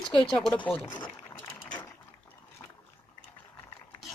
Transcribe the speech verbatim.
வச்சா கூட போதும்.